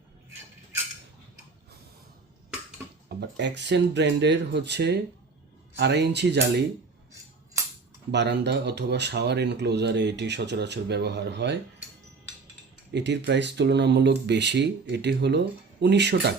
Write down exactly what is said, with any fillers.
আবার অ্যাকসেন্ট ব্র্যান্ডের হচ্ছে আড়াই ইঞ্চি জালি বারান্দা অথবা শাওয়ার এনক্লোজারে এটি সচরাচর ব্যবহার হয়। এটির প্রাইস তুলনামূলক বেশি, এটি হলো উনিশশো টাকা।